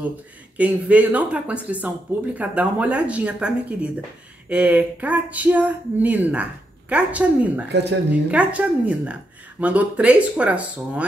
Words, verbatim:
Quem veio, não tá com inscrição pública, dá uma olhadinha, tá, minha querida? É Kátia Nina. Kátia Nina. Kátia Nina. Kátia Nina. Mandou três corações.